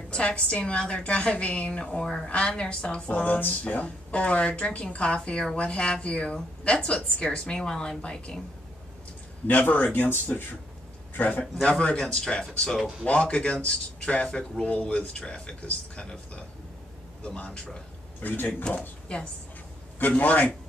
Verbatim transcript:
texting while they're driving or on their cell phone, well, that's, yeah. or drinking coffee or what have you. That's what scares me while I'm biking. Never against the tr traffic? Never against traffic. So walk against traffic, roll with traffic is kind of the, the mantra. Are you taking calls? Yes. Good morning.